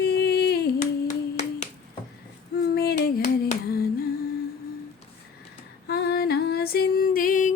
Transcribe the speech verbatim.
मेरे घर आना आना जिंदगी